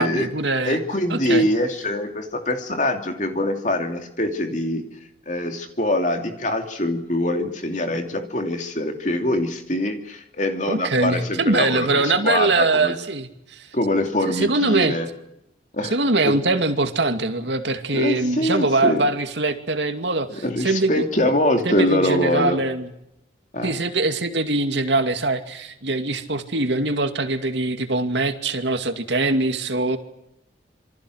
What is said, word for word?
E, e pure... quindi Ok. esce questo personaggio che vuole fare una specie di eh, scuola di calcio in cui vuole insegnare ai giapponesi a essere più egoisti e non a fare Ok, che sempre bello, lavoro però di una squadra bella, come, sì. come le Se- Secondo me, formichine. secondo me è un tema importante p- Eh perché sì, diciamo va, va a sì, riflettere il modo, se vedi, rispecchia se molto il vedi in loro ruolo. generale, sì, Eh, se, ve- se vedi in generale, sai, gli, gli sportivi, ogni volta che vedi tipo un match, non lo so, di tennis o